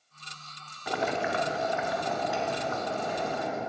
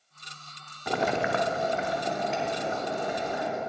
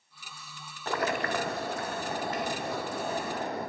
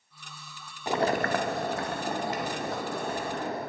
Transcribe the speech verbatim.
(no speech)